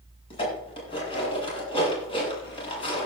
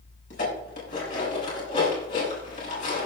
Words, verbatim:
(no speech)